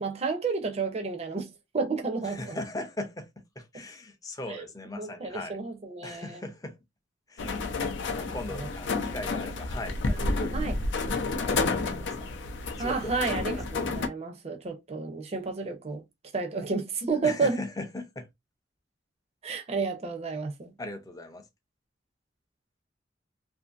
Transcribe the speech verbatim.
まあ短距離と長距離みたいなもんかなとそうですね、まさに。思ったりしますね。今度機会があれば、はい。はい。あ、はい、ありがとうございます。ちょっと瞬発力を鍛えておきます。ありがとうございます。ありがとうございます。